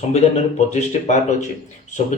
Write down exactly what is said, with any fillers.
संविधान पच्चीस T part अच्छी।